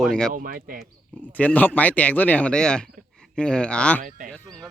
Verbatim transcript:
นี่ครับไม้แตกเสียนท็อปไม้แตกตัวเนี่ยมันได้อ่ะเอออ่ะ